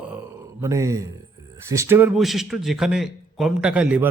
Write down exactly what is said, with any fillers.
মানে সিস্টেমের বৈশিষ্ট্য, যেখানে কম টাকায় লেবার